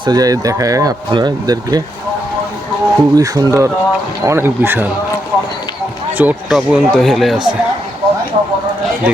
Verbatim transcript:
যাই দেখায় আপনাদেরকে, খুবই সুন্দর, অনেক বিশাল, চোরটা পর্যন্ত হেলে আছে।